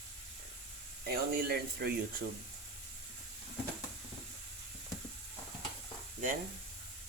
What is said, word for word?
I only learned through YouTube. Then,